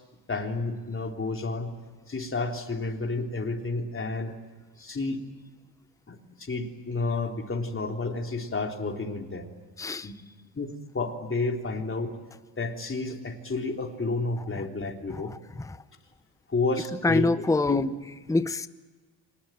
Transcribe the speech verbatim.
time now goes on, she starts remembering everything, and she she uh, becomes normal, and she starts working with them. If uh, they find out that she is actually a clone of Black Black Widow, who was It's a kind of created. uh, mix.